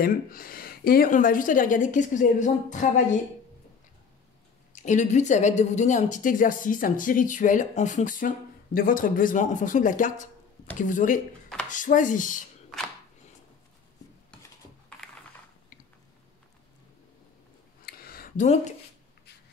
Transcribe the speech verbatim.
Et on va juste aller regarder qu'est-ce que vous avez besoin de travailler. Et le but, ça va être de vous donner un petit exercice, un petit rituel en fonction de votre besoin, en fonction de la carte que vous aurez choisie. Donc,